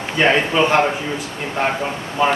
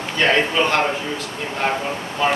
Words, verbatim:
yeah, it will have a huge impact on market.